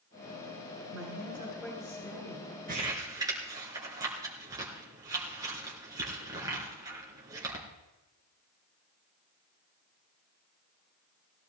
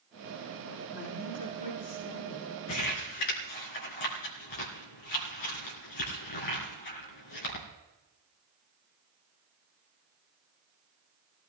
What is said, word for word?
My hands are quite steady.